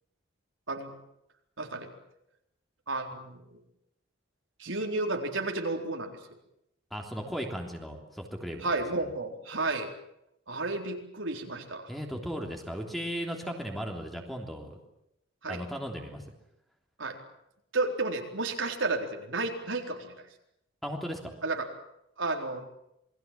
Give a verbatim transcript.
あの、なんすかね、あの、牛乳がめちゃめちゃ濃厚なんですよ。あ、その濃い感じのソフトクリームってはい、ほうことですか？ほう。はい。あれびっくりしました。えー、ドトールですか？うちの近くにもあるので、じゃあ今度、あの、はい。頼んでみます。はい。と、でもね、もしかしたらですね、ない、ないかもしれないです。あ、本当ですか？あ、なんか、あの、